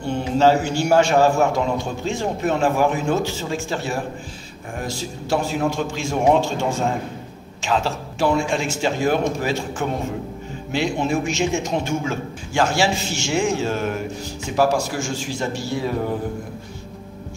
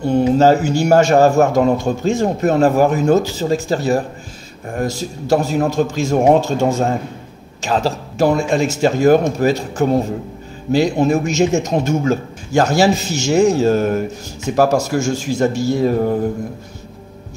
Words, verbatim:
On a une image à avoir dans l'entreprise, on peut en avoir une autre sur l'extérieur. Euh, dans une entreprise, on rentre dans un cadre. Dans, à l'extérieur, on peut être comme on veut. Mais on est obligé d'être en double. Il n'y a rien de figé. Euh, c'est pas parce que je suis habillé... Euh,